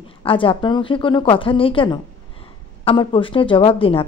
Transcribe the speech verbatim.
আজ আপনার মুখে কোনো কথা নেই কেন? আমার প্রশ্নের জবাব দিন।